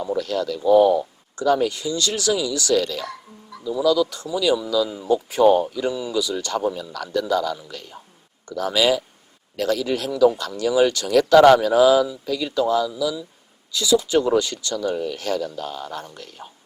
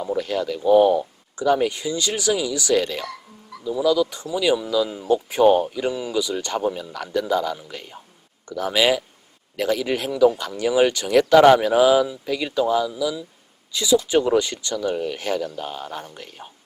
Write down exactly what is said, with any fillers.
나무로 해야 되고, 그 다음에 현실성이 있어야 돼요. 너무나도 터무니없는 목표 이런 것을 잡으면 안 된다라는 거예요. 그 다음에 내가 일 일 행동 강령을 정했다라면은 백 일 동안은 지속적으로 실천을 해야 된다라는 거예요.